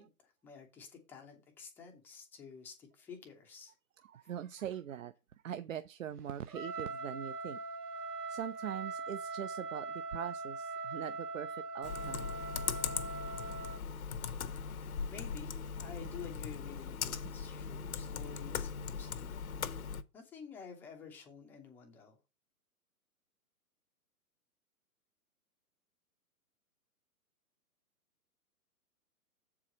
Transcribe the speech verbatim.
My artistic talent extends to stick figures. Don't say that. I bet you're more creative than you think. Sometimes it's just about the process, not the perfect outcome. Maybe I do enjoy reading people's true stories personally. Nothing I've ever shown anyone though.